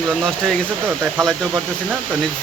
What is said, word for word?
নষ্ট হয়ে গেছে তো তাই ফালাইতেও পারতেছি না, তো